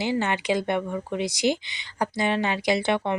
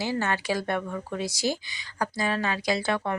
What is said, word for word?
নারকেল ব্যবহার করেছি। আপনারা নারকেলটা কম